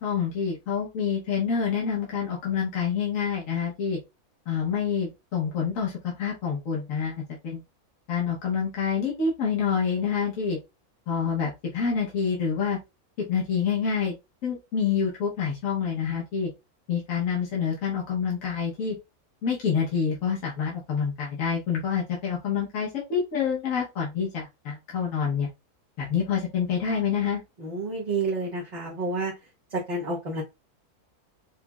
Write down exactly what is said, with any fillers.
ช่องที่เขามีเทรนเนอร์แนะนำการออกกำลังกายง่ายๆนะคะที่อ่าไม่ส่งผลต่อสุขภาพของคุณนะคะอาจจะเป็นการออกกำลังกายนิดๆหน่อยๆนะคะที่พอแบบสิบห้านาทีหรือว่าสิบนาทีง่ายๆซึ่งมียูทูบหลายช่องเลยนะคะที่มีการนำเสนอการออกกำลังกายที่ไม่กี่นาทีก็สามารถออกกำลังกายได้คุณก็อาจจะไปออกกำลังกายสักนิดหนึ่งนะคะก่อนที่จะนะเข้านอนเนี่ยแบบนี้พอจะเป็นไปได้ไหมนะคะ โอ้ยดีเลยนะคะเพราะว่าจากการออกกำลัง